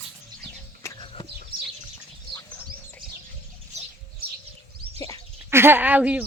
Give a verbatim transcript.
આવી